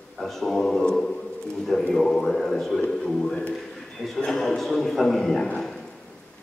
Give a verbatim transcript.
al suo mondo interiore, alle sue letture, ai suoi, ai suoi familiari.